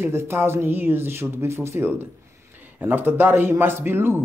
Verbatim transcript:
till the thousand years should be fulfilled. And after that he must be loosed.